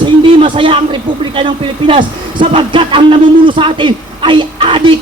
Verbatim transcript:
Hindi masaya ang Republika ng Pilipinas sapagkat ang namumuno sa atin ay adik